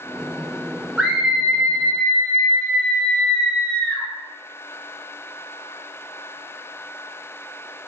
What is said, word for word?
(no speech)